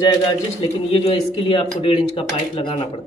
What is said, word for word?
जाएगा एडजस्ट, लेकिन ये जो है इसके लिए आपको डेढ़ इंच का पाइप लगाना पड़ता है।